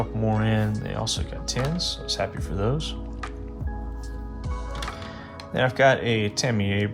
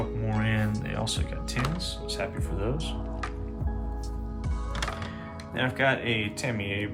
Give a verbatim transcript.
More in, they also got tens. I was happy for those. Then I've got a Tamiya